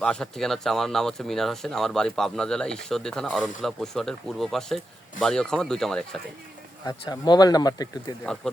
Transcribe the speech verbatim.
আসার ঠিকানা হচ্ছে, আমার নাম হচ্ছে মিনার হোসেন, আমার বাড়ি পাবনা জেলা ঈশ্বরদী থানা অরণখোলা পশুহাটের পূর্ব পাশে, বাড়ি ও খামার দুইটা আমার একসাথে। আচ্ছা, মোবাইল নাম্বারটা একটু দিয়ে দিন।